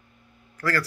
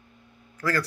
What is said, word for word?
I think it's